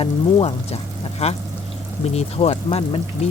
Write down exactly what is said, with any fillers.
มันม่วงจ้ะนะคะมินิทอดมันมันมี